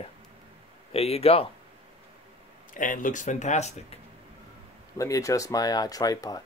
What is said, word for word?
There you go. And looks fantastic. Let me adjust my uh, tripod.